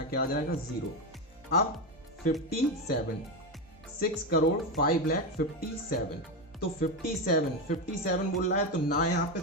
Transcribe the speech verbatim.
क्या आ जाएगा जीरो। अब fifty seven, six crore five lakh fifty seven, तो फिफ्टी सेवन फिफ्टी सेवन बोल रहा है तो ना यहाँ पे